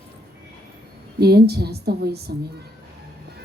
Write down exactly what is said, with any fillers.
ఏం చేస్తావో ఈ సమయంలో?